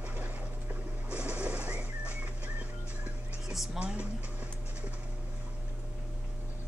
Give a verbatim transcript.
Is this mine?